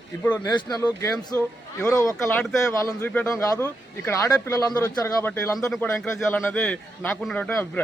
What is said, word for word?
ఇప్పుడు national games ఎవరో ఒక్కరు ఆడితే వాళ్ళని చూపించడం కాదు, ఇక్కడ ఆడే పిల్లలందరూ వచ్చారు కాబట్టి వీళ్ళందరినీ కూడా ఎంకరేజ్ చేయాలనేది నాకున్నటువంటి అభిప్రాయం.